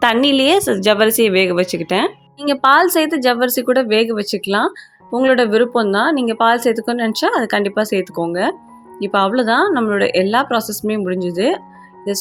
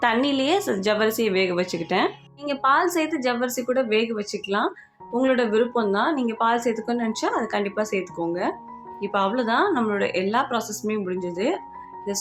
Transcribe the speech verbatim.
தண்ணியிலேயே ஜவ்வரிசியை வேக வச்சுக்கிட்டேன். நீங்கள் பால் சேர்த்து ஜவ்வரிசி கூட வேக வச்சுக்கலாம், உங்களோட விருப்பம் தான். நீங்கள் பால் சேர்த்துக்கணும்னு நினச்சா அது கண்டிப்பாக சேர்த்துக்கோங்க. இப்போ அவ்வளோதான், நம்மளோட எல்லா ப்ராசஸுமே முடிஞ்சுது. இதை